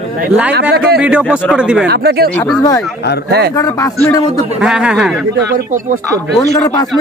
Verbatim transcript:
live একদম video post করে দিবেন আপনাকে হাফিজ ভাই আর হ্যাঁ পাঁচ মিনিটের মধ্যে হ্যাঁ হ্যাঁ হ্যাঁ ভিডিও করে পোস্ট করবেন কোন ঘরে পাঁচ